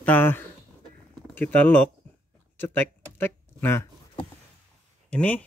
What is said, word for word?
kita kita lock, cetek, tek. Nah, ini